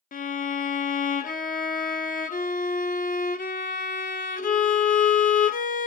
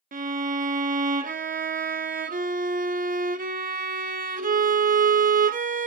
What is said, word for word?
(no speech)